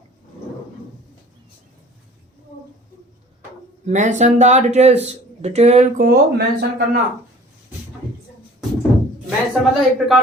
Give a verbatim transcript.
Mention the details, detail को mention करना। Mention मतलब एक प्रकार